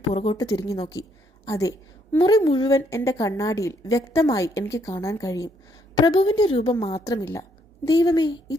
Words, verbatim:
പുറകോട്ട് തിരിഞ്ഞു നോക്കി. അതെ, മുറി മുഴുവൻ എൻ്റെ കണ്ണാടിയിൽ വ്യക്തമായി എനിക്ക് കാണാൻ കഴിയും. പ്രഭുവിൻ്റെ രൂപം മാത്രമില്ല. ദൈവമേ,